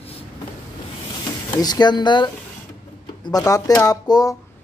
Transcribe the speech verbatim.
इसके अंदर बताते हैं आपको